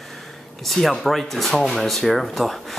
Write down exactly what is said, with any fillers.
You can see how bright this home is here with the